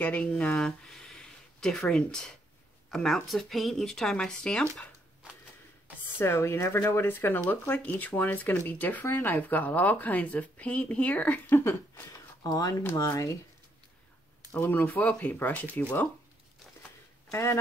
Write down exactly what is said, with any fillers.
getting uh, different amounts of paint each time I stamp. So you never know what it's going to look like. Each one is going to be different. I've got all kinds of paint here on my aluminum foil paintbrush, if you will. And